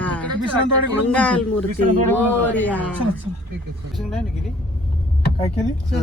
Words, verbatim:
मंगलमूर्ती मोरया. काय केली?